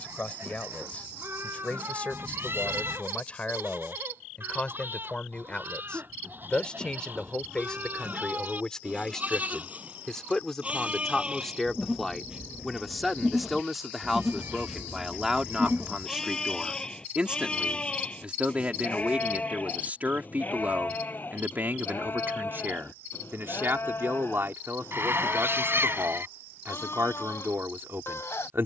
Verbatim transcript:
roots across the outlets, which raised the surface of the water to a much higher level and caused them to form new outlets, thus changing the whole face of the country over which the ice drifted. His foot was upon the topmost stair of the flight, when of a sudden the stillness of the house was broken by a loud knock upon the street door. Instantly, as though they had been awaiting it, there was a stir of feet below, and the bang of an overturned chair. Then a shaft of yellow light fell athwart the darkness of the hall as the guard-room door was opened.